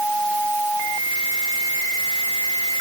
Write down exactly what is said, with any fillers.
(no speech)